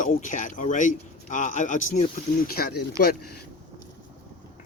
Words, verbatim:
old cat, all right? Uh, I, I just need to put the new cat in. But